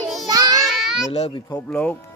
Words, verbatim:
ในเลิกพิภพโลก